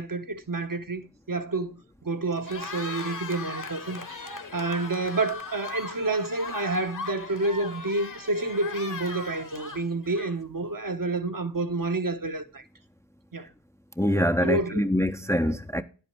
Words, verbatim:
it, it's mandatory. You have to go to office, so you need to be a morning person. And uh, but uh, in freelancing, I had that privilege of being switching between both the time zones, being be in mo- as well as um, both morning as well as night. Yeah. Yeah, What that about you? actually makes sense.